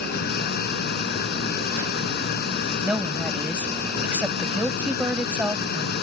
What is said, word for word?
No one, that is, except the guilty bird itself